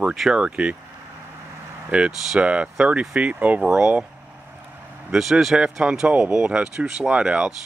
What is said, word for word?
for Cherokee. It's uh, thirty feet overall. This is half ton towable. It has two slide outs.